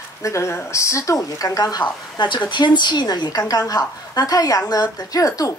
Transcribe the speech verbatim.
那个湿度也刚刚好，那这个天气呢也刚刚好，那太阳呢的热度